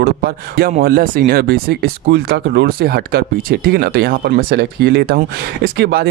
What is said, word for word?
Road पर यह मोहल्ला सीनियर बेसिक स्कूल तक रोड से हटकर पीछे, ठीक है ना। तो यहाँ पर मैं सेलेक्ट किए लेता हूँ। इसके बाद